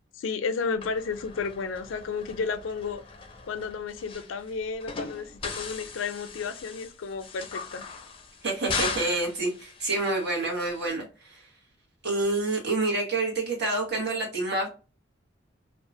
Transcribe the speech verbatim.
Sí, esa me parece súper buena. O sea, como que yo la pongo cuando no me siento tan bien o cuando necesito como un extra de motivación y es como perfecta. Sí, sí, muy buena, muy buena. Y, y mira que ahorita que estaba buscando Latin Map,